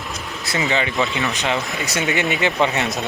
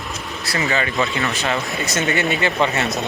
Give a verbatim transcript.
एकछिन गाडी पर्खिनुपर्छ अब एकछिनदेखि निकै पर्खाइ हुन्छ ल